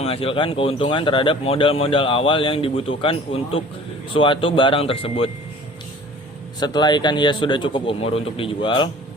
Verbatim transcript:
menghasilkan keuntungan terhadap modal-modal awal yang dibutuhkan untuk suatu barang tersebut. Setelah ikan hias sudah cukup umur untuk dijual,